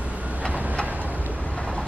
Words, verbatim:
(no speech)